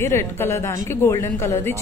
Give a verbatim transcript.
red colour దానికి golden colour the